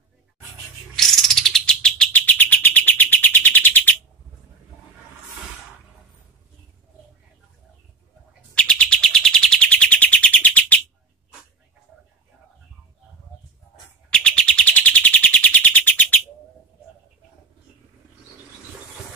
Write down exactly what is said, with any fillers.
(no speech)